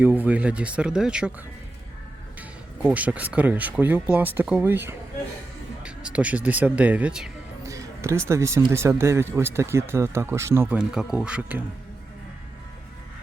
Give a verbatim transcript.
у вигляді сердечок. Кошик з кришкою пластиковий. сто шістдесят дев'ять. триста вісімдесят дев'ять. Ось такі також новинка кошики.